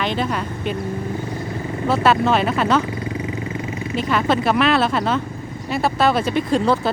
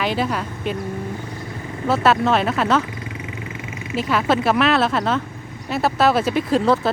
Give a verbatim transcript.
ไอ้นะคะเป็นรถตัดหน่อยเนาะค่ะเนาะนี่ค่ะเพิ่นก็มาแล้วค่ะเนาะแม่งตับเต้าก็จะไปขึ้นรถก่อน